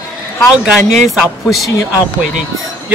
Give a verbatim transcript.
how Ghanaians are pushing you up with it.